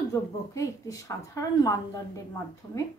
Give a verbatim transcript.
দ্রব্যকে একটি সাধারণ মানদণ্ডের মাধ্যমে